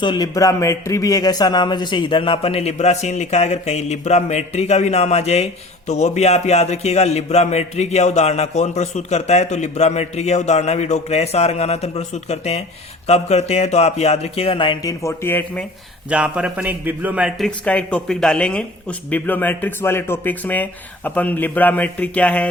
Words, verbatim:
तो लिब्रामेट्री भी एक ऐसा नाम है, जैसे इधर ना अपन ने लिब्रासीन लिखा है, अगर कहीं लिब्रामेट्री का भी नाम आ जाए तो वो भी आप याद रखिएगा। लिब्रामेट्री की अवधारणा कौन प्रस्तुत करता है? तो लिब्रामेट्री की अवधारणा भी डॉक्टर एस आर रंगनाथन प्रस्तुत करते हैं। कब करते हैं? तो आप याद रखिएगा नाइनटीन फोर्टी एट में, जहां पर अपन एक बिब्लियोमेट्रिक्स का एक टॉपिक डालेंगे। उस बिब्लियोमेट्रिक्स वाले टॉपिक्स में अपन लिब्रामेट्री क्या है,